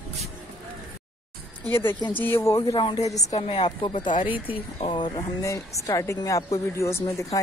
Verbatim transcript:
ये देखें जी, ये वो ग्राउंड है जिसका मैं आपको बता रही थी और हमने स्टार्टिंग में आपको वीडियोस में दिखाया।